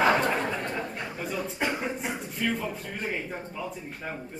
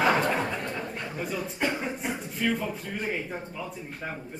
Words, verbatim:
Also, das Gefühl von Gefühlen geht dort wahnsinnig schnell.